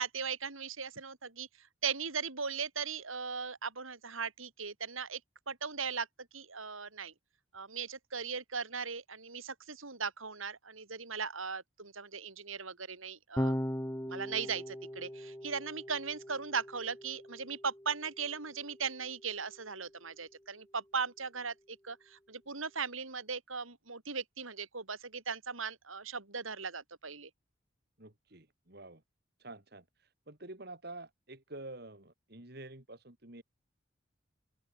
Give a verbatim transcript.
नातेवाईकांविषयी असं नव्हतं, की त्यांनी जरी बोलले तरी अ, आपण म्हणायचं हां, ठीक आहे. त्यांना एक पटवून द्यायला लागतं, की अ, नाही अ, मी याच्यात करियर करणार आहे आणि मी सक्सेस होऊन दाखवणार आणि जरी मला अ, तुमचा म्हणजे इंजिनिअर वगैरे नाही अ, मला नाही जायचं तिकडे. हे त्यांना मी कन्विन्स करून दाखवलं, की म्हणजे मी पप्पांना केलं म्हणजे मी त्यांनाही केलं असं झालं होतं माझ्या ह्याच्यात. कारण की पप्पा आमच्या घरात एक अ, म्हणजे पूर्ण फॅमिलीमध्ये एक अ, मोठी व्यक्ती म्हणजे खूप असं, की त्यांचा मान अ, शब्द धरला जातो पहिले. ओके. वाह! वाह! छान, छान. पण तरी पण आता एक अ, इंजिनिअरिंग पासून तुम्ही